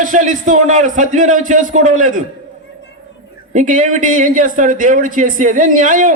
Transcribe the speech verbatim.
ఇస్తూ ఉన్నాడు, సద్వినియోగం చేసుకోవడం లేదు. ఇంక ఏమిటి, ఏం చేస్తాడు? దేవుడు చేసేదే న్యాయం.